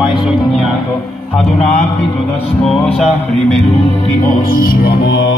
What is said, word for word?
mai sognato ad un abito da sposa, riveduti o suo amore.